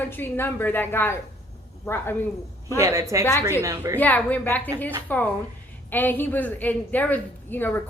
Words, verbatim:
country number that got, I mean, he had a text free number. Yeah, went back to his phone, and he was, and there was, you know, recording.